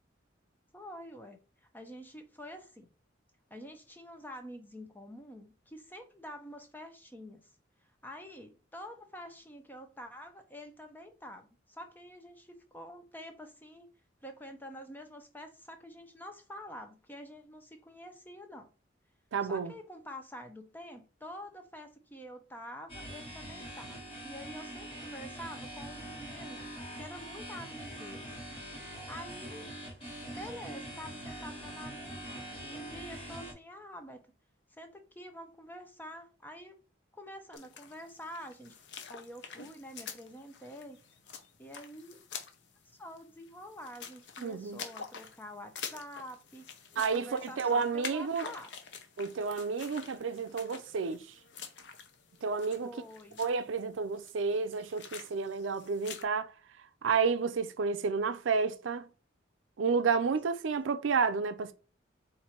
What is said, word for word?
Foi, ué. A gente foi assim. A gente tinha uns amigos em comum que sempre davam umas festinhas. Aí, toda festinha que eu tava, ele também tava. Só que aí a gente ficou um tempo assim, frequentando as mesmas festas, só que a gente não se falava, porque a gente não se conhecia, não. Tá Só que bom. aí, com o passar do tempo, toda festa que eu tava, ele também tava. E aí eu sempre conversava com um menino que era muito amigo dele. Aí, beleza, tava sentado na mesa, e ele falou assim, ah, Roberta, senta aqui, vamos conversar. Aí, começando a conversar, a gente, aí eu fui, né, me apresentei, e aí, só o desenrolar, a gente começou Uhum. a trocar o WhatsApp, e Aí foi o conversar teu só pelo amigo, WhatsApp. o teu amigo que apresentou vocês. O teu amigo que Foi. foi, apresentou vocês, achou que seria legal apresentar. Aí vocês se conheceram na festa. Um lugar muito assim apropriado, né, para